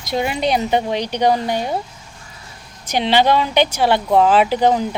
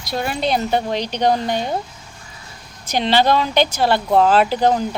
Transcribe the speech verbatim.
చూడండి ఎంత వైట్గా ఉన్నాయో. చిన్నగా ఉంటాయి, చాలా ఘాటుగా ఉంటాయి.